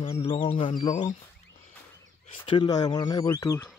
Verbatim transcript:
and long and long. Still I am unable to